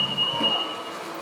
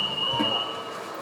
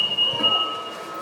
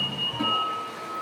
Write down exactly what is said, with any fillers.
(no speech)